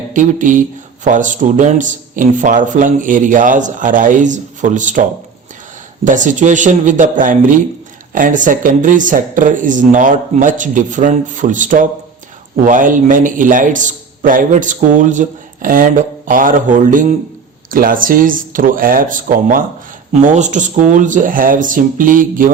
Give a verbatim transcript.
activity for students in far-flung areas arise full stop. The situation with the primary and secondary sector is not much different full stop. While many elite private schools and are holding classes through apps, comma, most schools have simply given